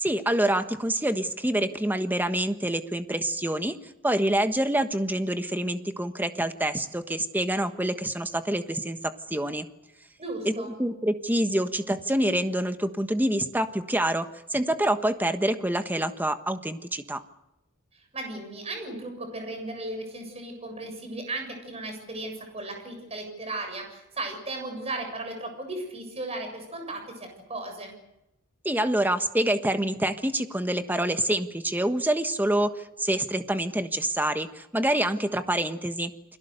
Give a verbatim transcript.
Sì, allora ti consiglio di scrivere prima liberamente le tue impressioni, poi rileggerle aggiungendo riferimenti concreti al testo che spiegano quelle che sono state le tue sensazioni. Giusto. Esempi precisi o citazioni rendono il tuo punto di vista più chiaro, senza però poi perdere quella che è la tua autenticità. Ma dimmi, hai un trucco per rendere le recensioni comprensibili anche a chi non ha esperienza con la critica letteraria? Sai, temo di usare parole troppo difficili o dare per scontate certe cose. Sì, allora spiega i termini tecnici con delle parole semplici e usali solo se strettamente necessari, magari anche tra parentesi.